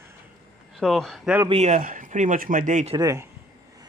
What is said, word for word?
So that'll be uh, pretty much my day today.